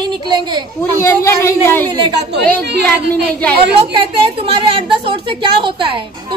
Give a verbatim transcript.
नहीं निकलेंगे, पूरी एरिया नहीं मिलेगा तो एक भी आदमी नहीं जाएगा। और लोग कहते हैं तुम्हारे आठ दस वोट से क्या होता है।